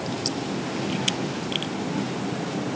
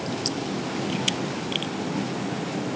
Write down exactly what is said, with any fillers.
(no speech)